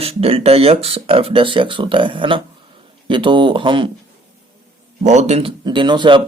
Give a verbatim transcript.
Delta x F dash x होता है है ना। ये तो हम बहुत दिन दिनों से आप